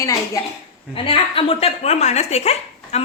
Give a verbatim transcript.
આવી ગયા અને આ મોટા માણસ દેખાય